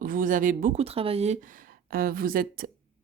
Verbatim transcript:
vous avez beaucoup travaillé, heu, vous êtes